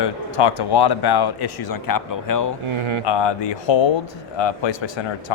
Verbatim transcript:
Talked a lot about issues on Capitol Hill. Mm-hmm. uh, the hold uh, placed by Senator Tom